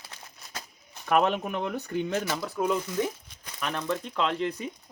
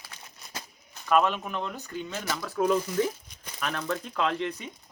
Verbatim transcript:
కావాలనుకున్న వాళ్ళు స్క్రీన్ మీద నెంబర్ స్క్రోల్ అవుతుంది, ఆ నెంబర్కి కాల్ చేసి